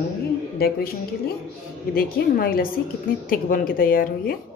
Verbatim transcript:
Decoration के लिए। ये देखिए हमारी लस्सी कितनी थिक बन के तैयार हुई है।